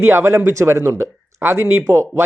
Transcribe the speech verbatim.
രീതി അവലംബിച്ച് വരുന്നുണ്ട്. അതിനിപ്പോൾ